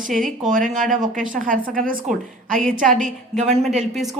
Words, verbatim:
ശരി Korangad vocational higher secondary school, I H R D government L P school